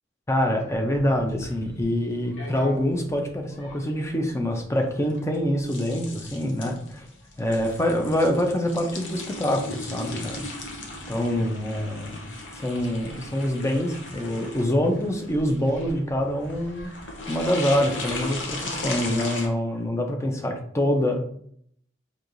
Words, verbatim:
Cara, é verdade, assim, e para alguns pode parecer uma coisa difícil, mas para quem tem isso dentro, assim, né, é, vai, vai vai fazer parte do espetáculo, sabe, né? Então, é, são, são os bens, o- os ônus e os bônus de cada um, uma das áreas, cada uma das profissões, né? Não, não dá para pensar que toda